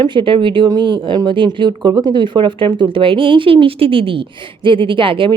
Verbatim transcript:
সেটার ভিডিও আমি এর মধ্যে ইনক্লুড করবো, কিন্তু বিফোর আফটার আমি তুলতে পারিনি। এই সেই মিষ্টি দিদি, যে দিদিকে আগে আমি